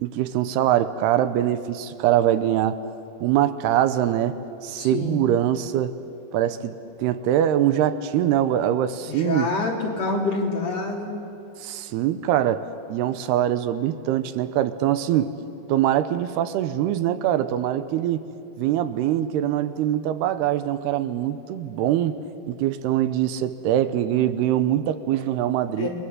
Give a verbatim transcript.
em questão de salário. Cara, benefício, o cara vai ganhar uma casa, né? Sim. Segurança, parece que tem até um jatinho, né? Algo, algo assim. Jato, carro blindado. Sim, cara, e é um salário exorbitante, né, cara? Então, assim, tomara que ele faça jus, né, cara? Tomara que ele venha bem, querendo ou não, ele tem muita bagagem, né? Um cara muito bom em questão aí de ser técnico, ele ganhou muita coisa no Real Madrid.